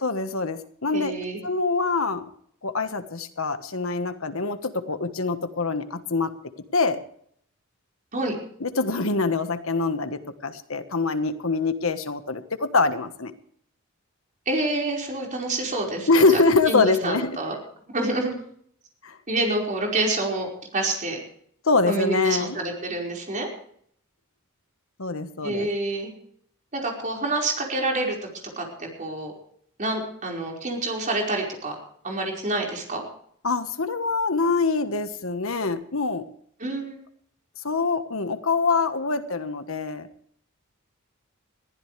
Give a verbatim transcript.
そうですそうです。なんで、いつへえ。もは、こう挨拶しかしない中でも、ちょっとこう、うちのところに集まってきてはい。で、ちょっとみんなでお酒飲んだりとかして、たまにコミュニケーションを取るってことはありますね。ええ、すごい楽しそうですね、じゃあ、ご近所そうですね。さんと。家のこうロケーションを活かして、そうですコミュニケーションさね。れてるんですね。そうですそうです。へえ。なんかこう話しかけられる時とかって、こう、なんあの、緊張されたりとか、あんまりしないですか？あ、それはないですね。もう、うん。そう、うん、お顔は覚えてるので